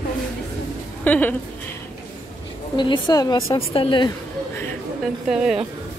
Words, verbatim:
Melissa, elle va s'installer à l'intérieur.